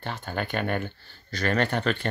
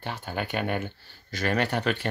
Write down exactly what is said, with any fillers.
tarte à la cannelle. Je vais mettre un peu de cannelle.